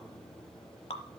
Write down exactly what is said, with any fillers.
(no speech)